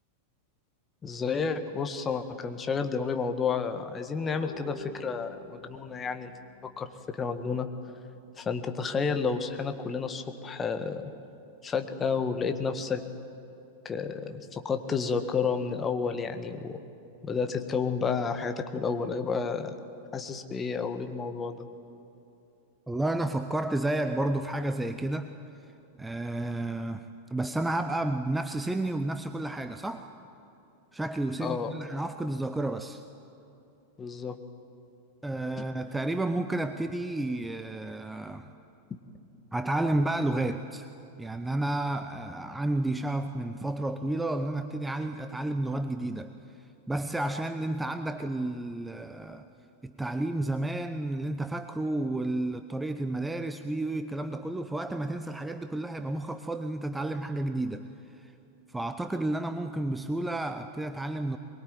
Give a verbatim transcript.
ازيك؟ بص، انا كان شاغل دماغي موضوع عايزين نعمل كده فكرة مجنونة. يعني انت تفكر في فكرة مجنونة. فانت تخيل لو صحينا كلنا الصبح آه، فجأة ولقيت نفسك آه، فقدت الذاكرة من الأول يعني، وبدأت تتكون بقى حياتك من الأول. هيبقى حاسس بإيه أو إيه الموضوع ده؟ والله انا فكرت زيك برضو في حاجة زي كده. آه بس انا هبقى بنفس سني وبنفس كل حاجة، صح؟ شكلي وسني وكل اه، حاجة، هفقد الذاكرة بس. بالظبط. آه تقريبا ممكن ابتدي. آه هتعلم بقى لغات. يعني انا آه عندي شغف من فترة طويلة ان انا ابتدي أعلم- اتعلم لغات جديدة. بس عشان انت عندك ال- التعليم زمان اللي انت فاكره وطريقة المدارس وي وي الكلام ده كله، فوقت ما تنسى الحاجات دي كلها يبقى مخك فاضي ان انت تتعلم حاجة جديدة. فاعتقد ان انا ممكن بسهولة ابتدي اتعلم